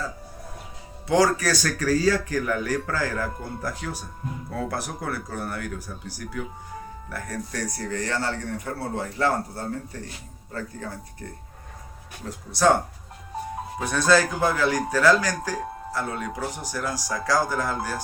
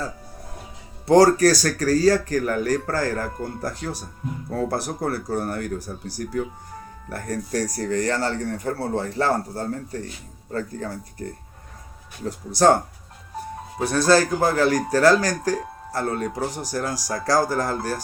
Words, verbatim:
porque se creía que la lepra era contagiosa, como pasó con el coronavirus. Al principio la gente, si veían a alguien enfermo, lo aislaban totalmente y prácticamente que lo expulsaban. Pues en esa época literalmente a los leprosos eran sacados de las aldeas